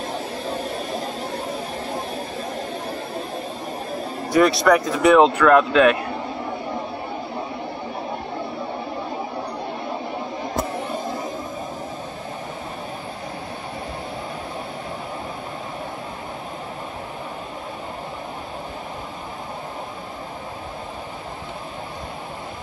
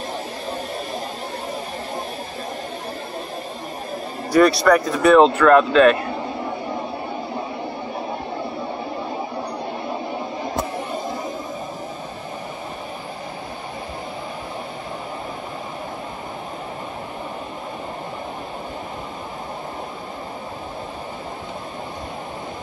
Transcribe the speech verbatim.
Do expect it to build throughout the day.